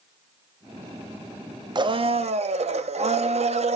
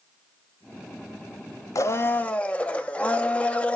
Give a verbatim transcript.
(no speech)